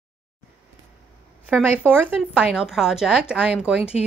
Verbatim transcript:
For my fourth and final project, I am going to